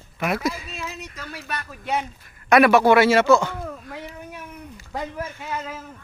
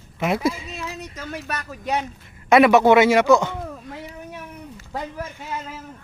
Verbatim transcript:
Bakit? Ay, ito may bakod dyan. Ah, nabakuran nyo na po? Oo, mayroon yung balwar kaya lang